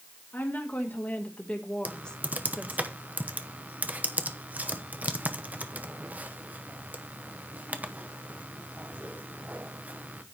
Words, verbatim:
I'm not going to land at the big wharves, said Sam.